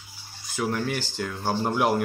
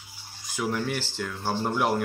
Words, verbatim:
все на месте, обновлял